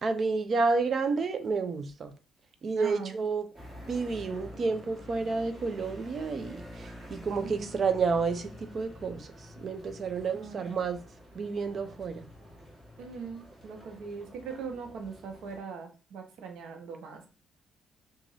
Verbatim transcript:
A mí ya de grande me gusta. Y de Ah, hecho viví un tiempo fuera de Colombia y, y como que extrañaba ese tipo de cosas. Me empezaron a gustar ah, más viviendo afuera. ujú, lo que sí, es que creo que uno cuando está afuera va extrañando más.